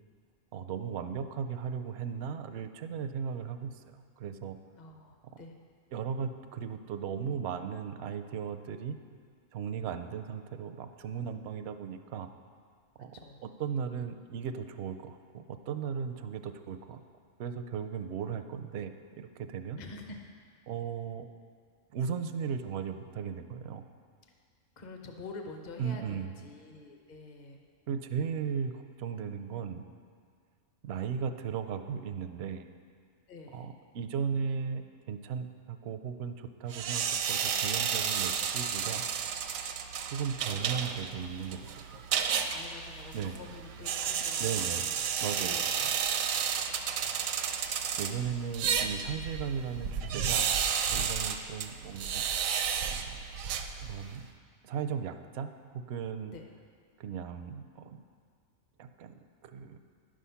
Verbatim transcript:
어 '너무 완벽하게 하려고 했나?'를 최근에 생각을 하고 있어요. 그래서 어 어 네. 여러 가 그리고 또 너무 많은 아이디어들이 정리가 안 된 상태로 막 중구난방이다 보니까 어 그쵸. 어떤 날은 이게 더 좋을 것 같고 어떤 날은 저게 더 좋을 것 같고 그래서 결국엔 '뭘 할 건데?' 이렇게 되면 어 우선순위를 정하지 못하게 된 거예요. 그렇죠. 뭐를 먼저 해야 음음. 될지. 네. 그리고 제일 걱정되는 건 나이가 들어가고 있는데 네. 어 이전에 괜찮다고 혹은 좋다고 생각했던 그 개인적인 노트북이가 조금 변형되고 있는 것 같아요. 나이가 들어가고 네. 점점 느끼고 하죠. 네네. 맞아요, 맞아요. 예전에는 이 상실감이라는 주제가 굉장히 좀 뭔가 그런 사회적 약자 혹은 네. 그냥 어 약간 그